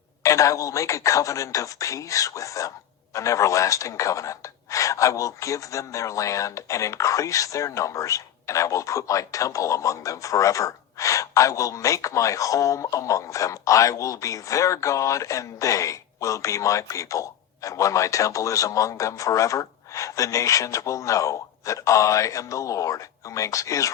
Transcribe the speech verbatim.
And I will make a covenant of peace with them, an everlasting covenant. I will give them their land and increase their numbers, and I will put my temple among them forever. I will make my home among them. I will be their God, and they will be my people. And when my temple is among them forever, the nations will know that I am the Lord who makes Israel